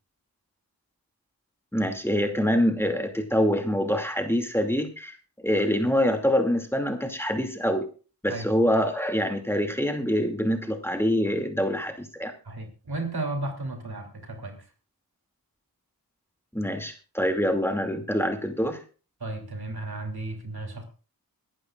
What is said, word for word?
ماشي، هي كمان آآ تتوّه موضوع حديثة دي، آآ لإن هو يعتبر بالنسبة لنا ما كانش حديث أوي، بس أيوه. هو يعني تاريخيًا ب بنطلق عليه دولة حديثة يعني. صحيح، وأنت وضّحت النقطة دي على فكرة كويس. ماشي، طيب يالّا أنا ال أنت اللي عليك الدور. طيب تمام، أنا عندي في دماغي شخص.